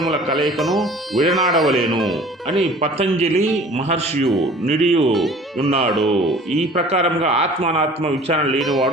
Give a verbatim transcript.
మూల కలయికను విడనాడవలేను అని పతంజలి మహర్షియు నిడియు ఉన్నాడు. ఈ ప్రకారంగా ఆత్మ అనాత్మ విచారణ లేనివాడు